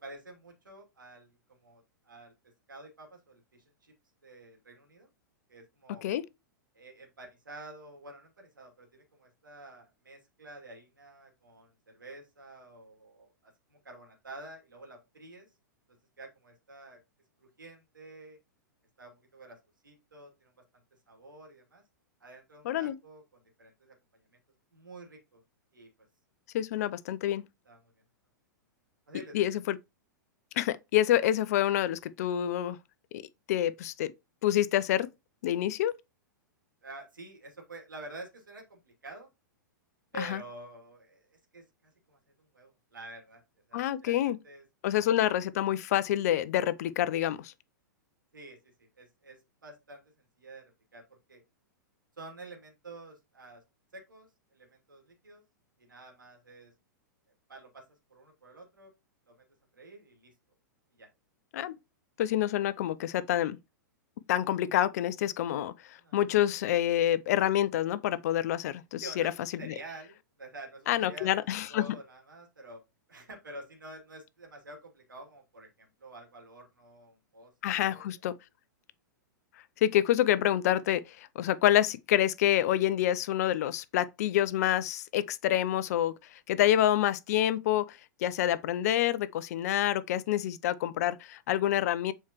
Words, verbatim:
parece mucho al como al pescado y papas o el fish and chips de Reino Unido, que es como Okey. eh, empanizado, bueno, no empanizado, pero tiene como esta mezcla de harina con cerveza o así como carbonatada y luego la fríes, entonces queda como esta es crujiente, está un poquito grasosito, tiene un bastante sabor y demás. Adentro de un Órale. taco con diferentes acompañamientos, muy rico y, pues, Sí, suena bastante bien. estaba muy bien, ajá. Fácil Y de y ese fue y ese ese fue uno de los que tú, y te, pues, te pusiste a hacer de inicio. Ah, sí, eso fue la verdad es que suena complicado, Ajá. pero es que es casi como hacer un huevo, la verdad, o sea, Ah, okey. literalmente es O sea, es una receta muy fácil de de replicar, digamos. Sí, sí, sí, es es bastante sencilla de replicar porque son elementos, ah, secos, elementos líquidos y nada más es, eh, pa lo pasas por uno por el otro, lo metes a freír y listo, y ya. Ah, pues sí, no suena como que sea tan tan complicado que necesites como No. muchos, eh, herramientas, ¿no?, para poderlo hacer. Entonces, Digo, sí no era es un fácil de cereal, o sea, no es un ah, no, cereal claro. con huevo nada más, pero pero sí, no es no es demasiado complicado como, por ejemplo, algo al horno, un Ajá, postre. justo. Sí, que justo quería preguntarte, o sea, ¿cuál as crees que hoy en día es uno de los platillos más extremos o que te ha llevado más tiempo, ya sea de aprender, de cocinar o que has necesitado comprar alguna herramienta?